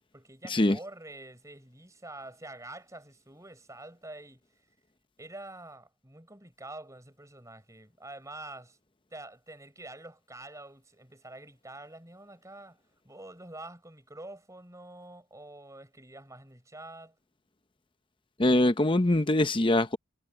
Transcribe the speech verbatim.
Porque ella Sí, corre, se desliza, se agacha, se sube, salta y era muy complicado con ese personaje. Además, te- tener que dar los callouts, empezar a gritar, la neón acá, vos los dabas con micrófono o escribías más en el chat. eh, como te decía,